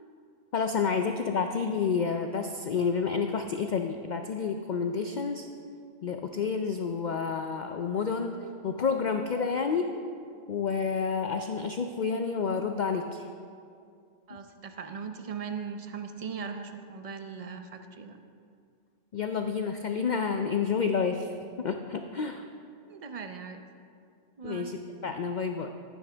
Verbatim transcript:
خلاص انا عايزاكي تبعتي لي بس يعني بما انك رحتي ايطالي ابعتي لي ريكومنديشنز لاوتيلز ومدن وبروجرام كده يعني وعشان اشوفه يعني وارد عليكي. خلاص اتفقنا، وانتي كمان مش حمستيني اروح اشوف موضوع الفاكتوري ده. يلا بينا، خلينا انجوي لايف. اتفقنا يا حبيبتي. ماشي اتفقنا، باي باي.